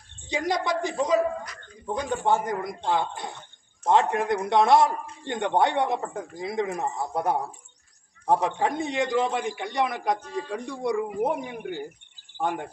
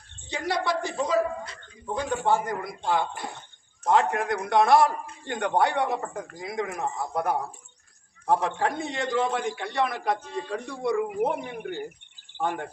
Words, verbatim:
என்ன பத்தி புகழ் புகழ்ந்த பாதையுடன் பாட்டு எழுதி உண்டானால் இந்த வாய்வாகப்பட்டது நின்று விடுமா. அப்பதான் அப்ப கண்ணியே திரௌபதி கல்யாண காட்சியை கண்டு வருவோம் என்று அந்த